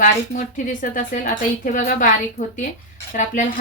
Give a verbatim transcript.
बारीक मोठी दिसत असेल, आता इथे बघा बारीक होते, तर आपल्याला